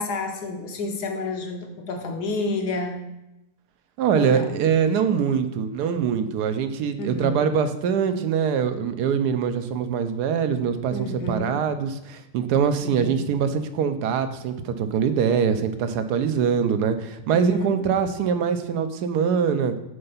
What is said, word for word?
assim, os fins de semana junto com tua família? Ou Olha, não? é, não muito, não muito. A gente, eu trabalho Uhum, bastante, né? Eu, eu e minha irmã já somos mais velhos, meus pais são uhum, separados, então assim, a gente tem bastante contato, sempre tá trocando ideia, sempre tá se atualizando, né? Mas uhum. encontrar assim é mais final de semana.